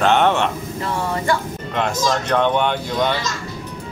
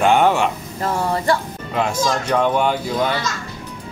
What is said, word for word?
Salam. Dozo. Rasa Jawa gimana?